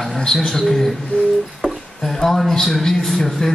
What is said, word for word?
nel senso che eh, ogni servizio